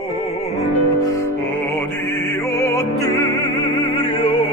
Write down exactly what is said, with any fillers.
Odio